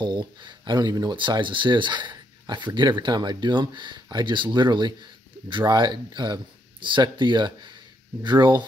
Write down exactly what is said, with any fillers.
hole. I don't even know what size this is. I forget every time I do them. I just literally dry uh, set the uh, drill